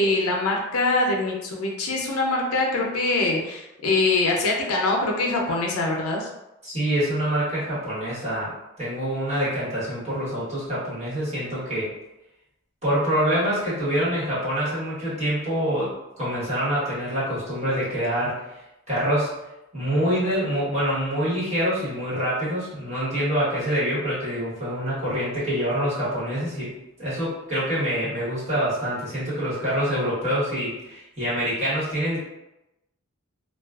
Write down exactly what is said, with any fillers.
Eh, la marca de Mitsubishi es una marca, creo que eh, asiática, ¿no? Creo que japonesa, ¿verdad? Sí, es una marca japonesa. Tengo una decantación por los autos japoneses. Siento que por problemas que tuvieron en Japón hace mucho tiempo, comenzaron a tener la costumbre de crear carros muy, de- mu- bueno, muy ligeros y muy rápidos. No entiendo a qué se debió, pero te digo, fue una corriente que llevaron los japoneses y eso creo que me, me gusta bastante. Siento que los carros europeos y, y americanos tienen